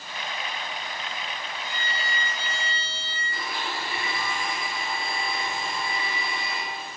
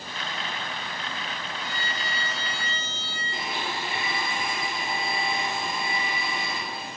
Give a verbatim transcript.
(no speech)